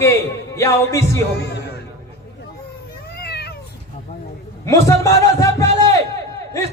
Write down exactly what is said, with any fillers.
या ओबीसी होगी। मुसलमानों से पहले